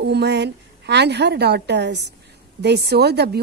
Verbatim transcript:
woman and her daughters. They sold the beautiful